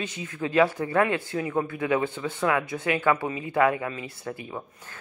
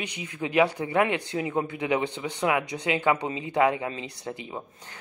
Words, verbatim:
specifico di altre grandi azioni compiute da questo personaggio sia in campo militare che amministrativo.